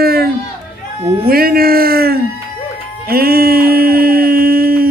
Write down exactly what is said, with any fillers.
Winner and